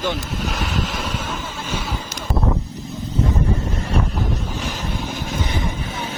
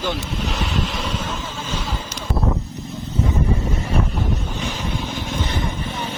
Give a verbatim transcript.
Doon.